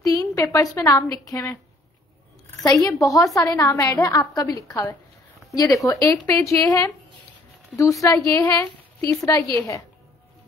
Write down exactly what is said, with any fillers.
तीन पेपर्स में नाम लिखे हुए, सही है, बहुत सारे नाम ऐड है, आपका भी लिखा हुआ है। ये देखो, एक पेज ये है, दूसरा ये है, तीसरा ये है,